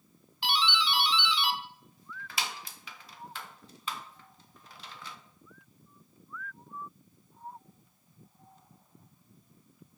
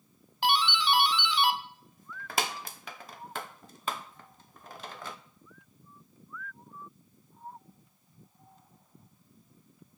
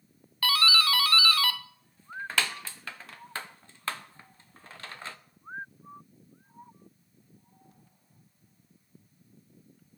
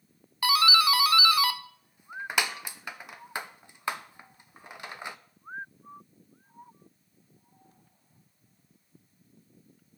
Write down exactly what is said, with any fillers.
(no speech)